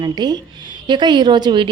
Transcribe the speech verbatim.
అంటే ఇక ఈరోజు వీడియో